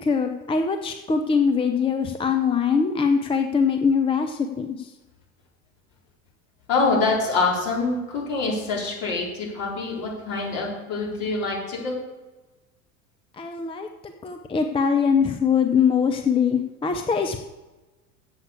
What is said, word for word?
Cook. I watch cooking videos online and try to make new recipes. Oh, that's awesome. Cooking is such a creative hobby. What kind of food do you like to cook? I like to cook Italian food mostly. Pasta is